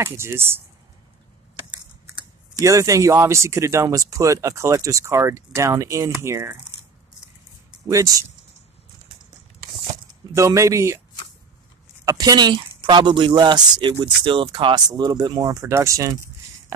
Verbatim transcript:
packages. The other thing you obviously could have done was put a collector's card down in here, which, though maybe a penny, probably less, it would still have cost a little bit more in production.